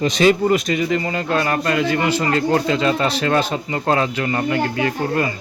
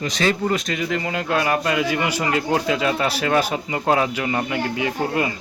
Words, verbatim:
তো সেই পুরুষটি যদি মনে করেন আপনার জীবন সঙ্গী করতে চায়, তার সেবা যত্ন করার জন্য আপনাকে বিয়ে করবেন?